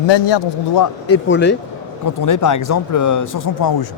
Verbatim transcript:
manière dont on doit épauler quand on est par exemple sur son point rouge.